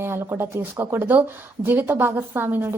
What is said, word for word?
నిర్ణయాలు కూడా తీసుకోకూడదు. జీవిత భాగస్వామి నుండి